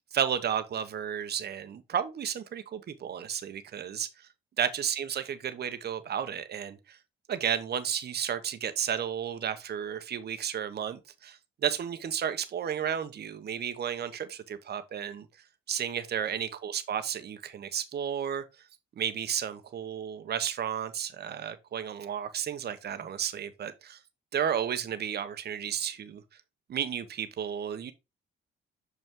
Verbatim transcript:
fellow dog lovers and probably some pretty cool people, honestly, because that just seems like a good way to go about it. And again, once you start to get settled after a few weeks or a month, that's when you can start exploring around you, maybe going on trips with your pup and seeing if there are any cool spots that you can explore, maybe some cool restaurants, uh, going on walks, things like that, honestly. But there are always going to be opportunities to meet new people. You